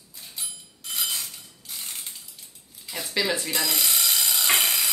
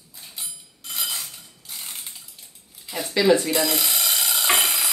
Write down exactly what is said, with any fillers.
Jetzt bimmelt es wieder nicht.